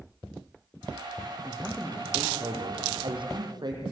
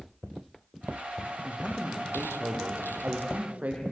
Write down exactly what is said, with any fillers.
And happened to think over, I was too afraid to